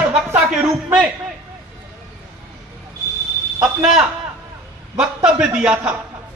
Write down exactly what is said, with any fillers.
वक्ता के रूप में अपना वक्तव्य दिया था।